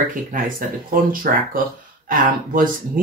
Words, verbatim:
recognize that the contract um, was